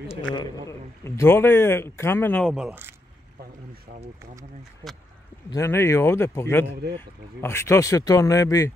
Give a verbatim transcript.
Dole je kamena obala. Pa uništavaju kamena i što? Da ne, i ovde, pogledaj. A što se to ne bi